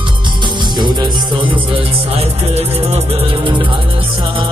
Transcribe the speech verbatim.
Nun ist unsere Zeit gekommen, alles